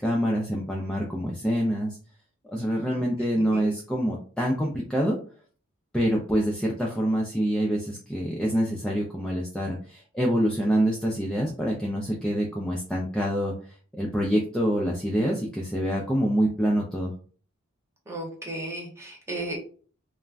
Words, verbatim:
cámaras, empalmar como escenas. O sea, realmente no es como tan complicado, pero pues de cierta forma sí hay veces que es necesario como el estar evolucionando estas ideas para que no se quede como estancado el proyecto o las ideas y que se vea como muy plano todo. Okey, eh